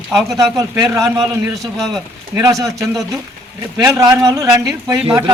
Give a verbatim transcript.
అవకతవకలు పేరు రాని వాళ్ళు నిరాశ నిరాశ చెందొద్దు. పేరు రాని వాళ్ళు రండి, పోయి మాట్లాడు.